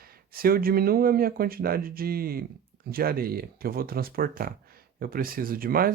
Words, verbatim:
Se eu diminuo a minha quantidade de, de areia que eu vou transportar, eu preciso de mais